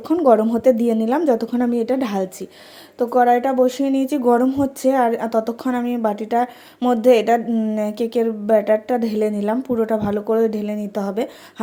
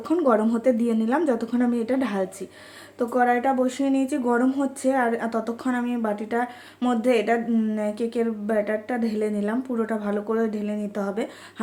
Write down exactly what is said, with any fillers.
এখন গরম হতে দিয়ে নিলাম যতক্ষণ আমি এটা ঢালছি। তো কড়াইটা বসিয়ে নিয়েছি, গরম হচ্ছে, আর ততক্ষণ আমি বাটিটার মধ্যে এটা কেকের ব্যাটারটা ঢেলে নিলাম। পুরোটা ভালো করে ঢেলে নিতে হবে।